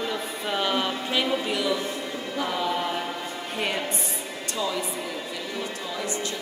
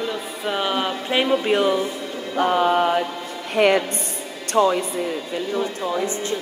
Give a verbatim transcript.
of uh, Playmobil uh, heads, toys, uh, the little toys.